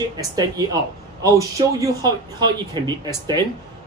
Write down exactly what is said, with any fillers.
extend it out. I'll show you how, how it can be extended